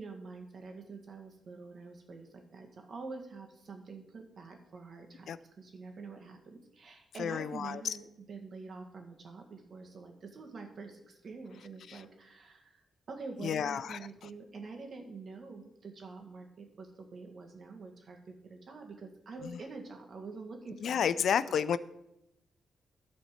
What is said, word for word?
you know, mindset ever since I was little and I was raised like that to always have something put back for hard Yep. times because you never know what happens. And Very I've wise. never been laid off from a job before, so like this was my first experience, and it's like, okay, what am I Yeah. going to do? And I didn't know the job market was the way it was now, where it's hard to get a job because I was in a job. I wasn't looking for Yeah, anything. exactly. When